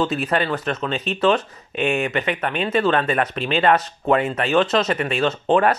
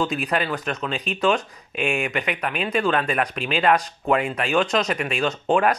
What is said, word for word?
utilizar en nuestros conejitos eh, perfectamente durante las primeras cuarenta y ocho a setenta y dos horas